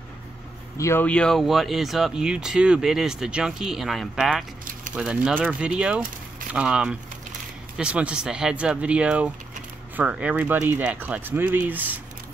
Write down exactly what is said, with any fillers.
Yo, yo, what is up, YouTube? It is the Junkie, and I am back with another video. Um, this one's just a heads up video for everybody that collects movies.